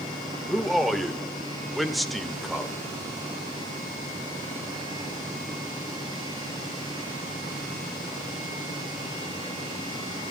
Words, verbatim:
Who are you? Whence do you come?